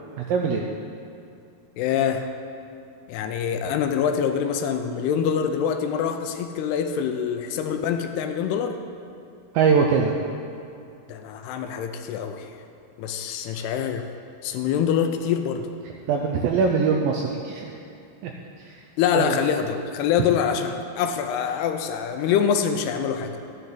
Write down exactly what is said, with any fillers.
هتعمل ايه؟ ياه. يعني انا دلوقتي لو جالي مثلا مليون دولار دلوقتي مره واحده صحيت كده لقيت في الحساب البنكي بتاعي مليون دولار. ايوه كده. ده انا هعمل حاجات كتير قوي، بس مش عارف. بس مليون دولار كتير برضه. طب نخليها مليون مصري. لا لا، خليها دولار، خليها دولار عشان أفرق اوسع. مليون مصري مش هيعملوا حاجه.